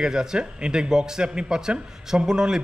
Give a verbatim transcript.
যাচ্ছে ইনটেক বক্সে আপনি পাচ্ছেন সম্পূর্ণ